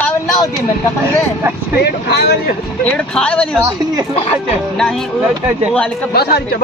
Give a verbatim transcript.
खावल ना होती मेरे कसम से, पेड़ खाए वाली होती, पेड़ खाए वाली होती नहीं वो हल्का बस